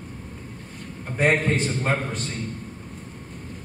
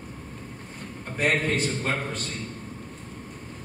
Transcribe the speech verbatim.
a bad case of leprosy,